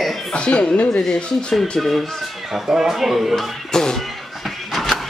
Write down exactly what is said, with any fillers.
She ain't new to this. She true to this. I thought I was.